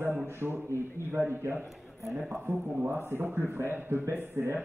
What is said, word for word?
Samucho et Iva Lika. Elle est par Faucon Noir, c'est donc le frère de best-seller.